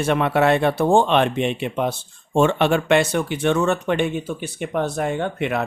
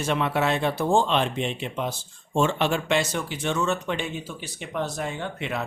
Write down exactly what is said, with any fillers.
जमा कराएगा तो वो आरबीआई के पास, और अगर पैसों की ज़रूरत पड़ेगी तो किसके पास जाएगा, फिर